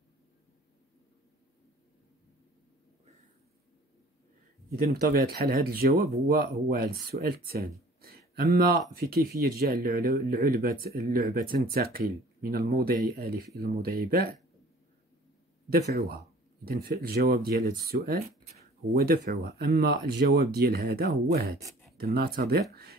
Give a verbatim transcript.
إذا بطبيعة الحال هذا الجواب هو هو على السؤال الثاني. أما في كيفية جعل اللعبة اللعبة تنتقل من الموضع ألف إلى الموضع باء، دفعها. إذا الجواب ديال هذا السؤال هو دفعها. أما الجواب ديال هذا هو هذا. إذا نعتذر